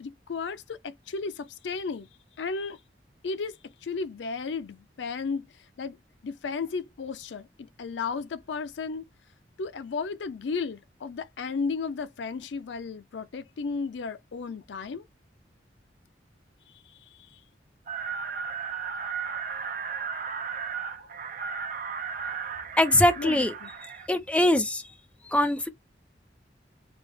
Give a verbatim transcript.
requires to actually sustain it. And it is actually very defend like defensive posture. It allows the person to avoid the guilt of the ending of the friendship while protecting their own time. Exactly. It is. Conf-